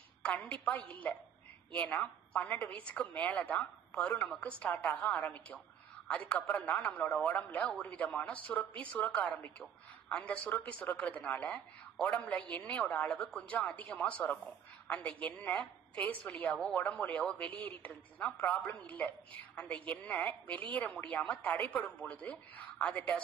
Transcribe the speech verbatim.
கண்டிப்பா இல்ல. ஏன்னா பன்னெண்டு வயசுக்கு மேலதான் பரு நமக்கு ஸ்டார்ட் ஆக ஆரம்பிக்கும். அதுக்கப்புறம் தான் நம்மளோட உடம்புல ஒரு விதமான சுரப்பி சுரக்க ஆரம்பிக்கும். அந்த சுரப்பி சுரக்கிறதுனால உடம்புல எண்ணெயோட அளவு கொஞ்சம் அதிகமா சுரக்கும். அந்த எண்ணெய் ஃபேஸ் வழியாவோ உடம்பு வழியாவோ வெளியேறிட்டு இருந்துச்சுன்னா ப்ராப்ளம் இல்லை. அந்த எண்ணெய் வெளியேற முடியாம தடைப்படும் பொழுது அது